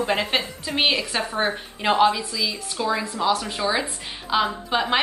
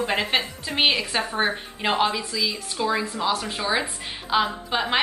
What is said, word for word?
benefit to me, except for, you know, obviously scoring some awesome shorts. Um, but my